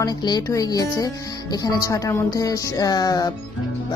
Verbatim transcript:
অনেক লেট হয়ে গিয়েছে। এখানে ছয়টার মধ্যে